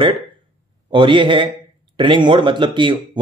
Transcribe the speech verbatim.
Right. और ये है ट्रेनिंग मोड, मतलब कि